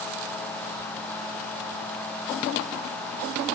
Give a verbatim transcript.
(no speech)